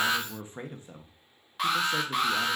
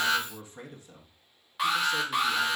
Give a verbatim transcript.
that we're afraid of them. People said that the